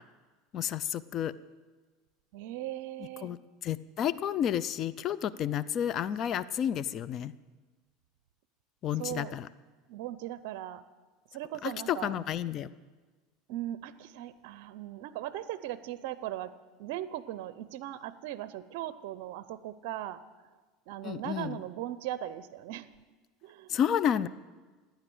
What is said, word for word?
もう早速え行こえ。う。絶対混んでるし、京都って夏案外暑いんですよね。盆地だから。そう、盆地だから、それこそなん秋とかのか、がいいんだよ。うん、秋さい、あー、うん、なんか私たちが小さい頃は全国の一番暑い場所、京都のあそこか、あの、うんう長野のん。盆地あたりでしたよね。そうなんだ。